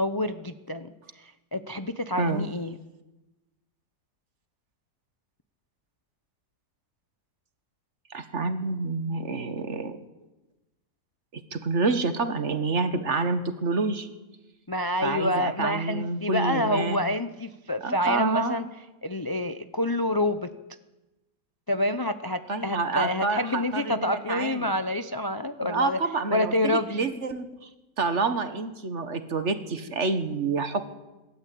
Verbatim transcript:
متطور جدا. تحبي تتعلمي مم. ايه؟ أتعلم آه، التكنولوجيا طبعا، لأن هي هتبقى عالم تكنولوجي، ما فعايزة ايوه، ما أتعلم انت كل بقى، هو ما انت في في عالم مثلا آه ال- إيه، كله روبوت، تمام. هت هت طيب هت هضطر هتحبي ان انت هضطر إن أنا تتأقلمي مع أتعامل. العيشة معاه، اه ولا طبعا، ما ولا انا قلت لك تهربي؟ لازم، طالما انت اتواجدتي في اي حكم